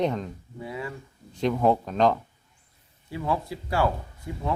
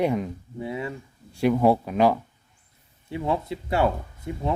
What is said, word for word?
แม่นสิบหกกันเนาะสิบหก สิบเก้า สิบหก